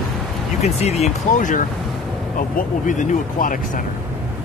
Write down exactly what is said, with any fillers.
you can see the enclosure of what will be the new aquatic center.